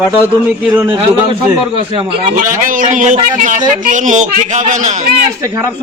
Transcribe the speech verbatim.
পাঠাও তুমি কিরণের দোকান সম্পর্ক আছে আমার। ওর আগে ওর মুখ না থাকলে ওর মুখ ঠিক হবে না।